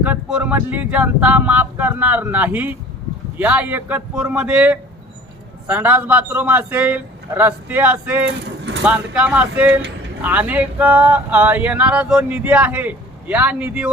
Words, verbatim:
एकतपूरमधली जनता माफ करणार नाही। या एकतपूरमध्ये संडास बाथरूम असेल, रस्ते असेल, बांधकाम असेल, अनेक येणारा जो निधी आहे या निधीवर